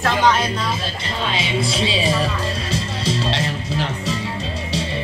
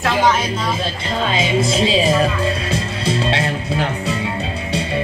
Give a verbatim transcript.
Summer in the time slip and nothing.